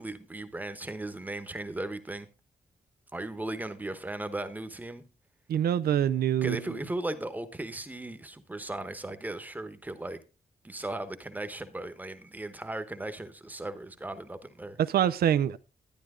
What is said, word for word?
rebrand changes, the name changes, everything. Are you really gonna be a fan of that new team? You know the new. Because if it, if it was like the O K C Supersonics, I guess sure you could like you still have the connection, but like the entire connection is just severed. It's gone to nothing there. That's why I'm saying